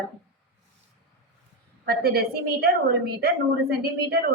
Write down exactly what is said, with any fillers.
பத்து டெசிமீட்டர் ஒரு மீட்டர், நூறு சென்டிமீட்டர்